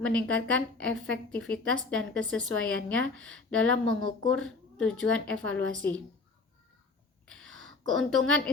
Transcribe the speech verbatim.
meningkatkan efektivitas dan kesesuaiannya dalam mengukur tujuan evaluasi. Keuntungan